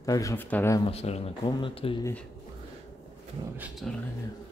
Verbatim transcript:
Также вторая массажная комната здесь, в правой стороне.